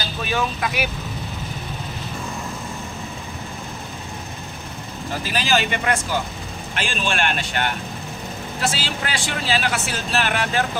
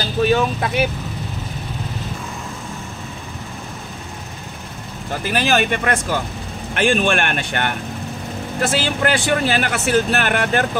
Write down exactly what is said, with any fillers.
ko yung takip. So tingnan nyo, ipipress ko. Ayun, wala na siya. Kasi yung pressure niya nakasealed na, rather to